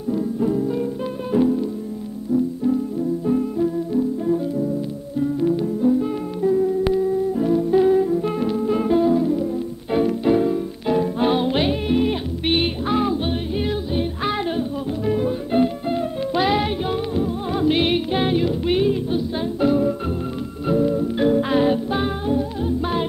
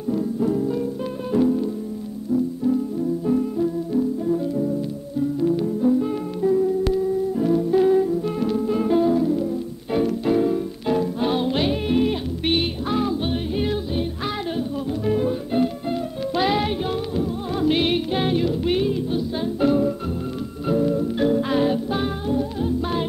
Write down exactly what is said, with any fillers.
Can you breathe the sun? I found my